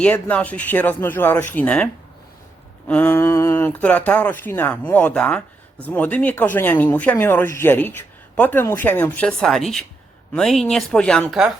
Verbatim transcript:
Jedna oczywiście rozmnożyła roślinę, yy, która ta roślina młoda, z młodymi korzeniami, musiałem ją rozdzielić, potem musiałem ją przesadzić, no i niespodzianka,